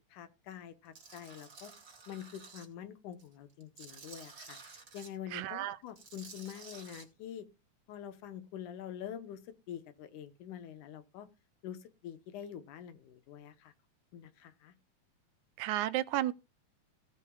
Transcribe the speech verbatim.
พักกายพักใจ แล้วก็มันคือความมั่นคงของเราจริง ๆ ด้วยอะค่ะ ยังไงวันคนี้่ต้องะ ขอบคุณคุณมากเลยนะ ที่พอเราฟังคุณแล้วเราเริ่มรู้สึกดีกับตัวเองขึ้นมาเลย แล้วเราก็รู้สึกดีที่ได้อยู่บ้านหลังนี้ด้วยอะค่ะ ขอบคุณนะคะ ค่ะ ด้วยความ